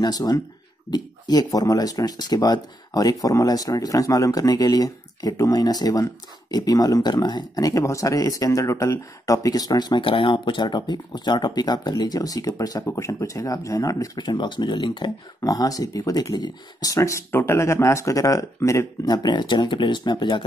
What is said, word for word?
Minus one D, ये एक formula है स्टूडेंट्स। इसके बाद और एक फॉर्मूला है स्टूडेंट डिफरेंस मालूम करने के लिए ए to minus A one A P मालूम करना है, यानी कि बहुत सारे इसके अंदर टोटल टॉपिक स्टूडेंट्स मैं कराया हूँ आपको चार टॉपिक, उस चार टॉपिक आप कर लीजिए, उसी के ऊपर से आपको क्वेश्चन पूछेगा, आप जो है ना डिस्क्रिप्शन बॉक्स में जो लिंक है वहां से ए पी को देख लीजिए स्टूडेंट्स। टोटल अगर मैथ्स वगैरह मेरे चैनल के प्लेलिस्ट में आप जाकर